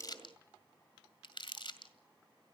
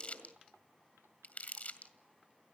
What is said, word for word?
(no speech)